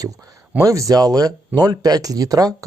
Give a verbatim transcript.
Ми взяли ноль цілих п'ять літра